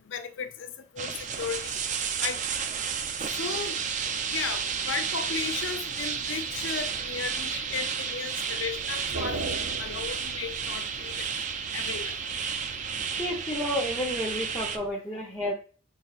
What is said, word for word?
benefits is the food security, right? So, yeah, world populations will reach uh, nearly ten billion. Traditional farming alone may not feed everyone. Yes, you know, even when we talk about you know health.